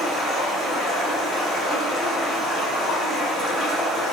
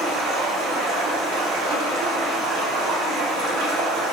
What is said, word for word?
(no speech)